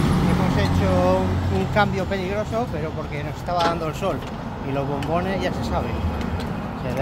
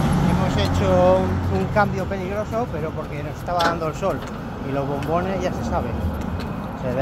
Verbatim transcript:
Hemos hecho un, un cambio peligroso, pero porque nos estaba dando el sol y los bombones ya se saben.